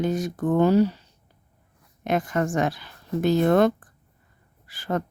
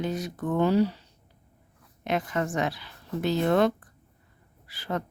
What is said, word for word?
চল্লিশ গুণ এক হাজার বিয়োগ সতেরো